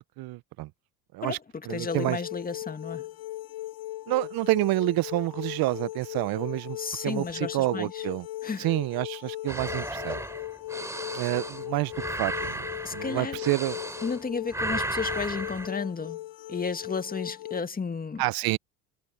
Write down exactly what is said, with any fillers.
Porque pronto, eu acho Pronto, que porque para mim tens tem ali mais mais ligação, não é? não não tenho nenhuma ligação religiosa, atenção, eu vou mesmo porque é o Sim, meu mas gostas psicólogo mais. aquele. Sim, acho acho aquilo mais interessante, eh, mais do que Fátima. Se Não é calhar por ser não tem a ver com as pessoas que vais encontrando e as relações, assim, ah, sim,